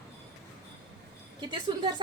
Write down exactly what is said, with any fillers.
किती सुंदर